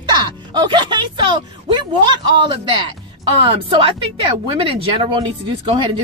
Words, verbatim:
Okay, so we want all of that. Um, so I think that women in general need to just go ahead and just